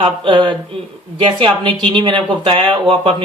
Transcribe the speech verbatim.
आप जैसे आपने चीनी मैंने आपको बताया वो आप अपनी